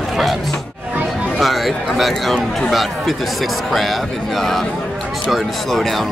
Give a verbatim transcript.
crabs. Alright, I'm back on to about fifth or sixth crab and uh, starting to slow down